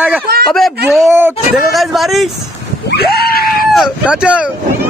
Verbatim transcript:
अबे वो देखो गाइस बारिश।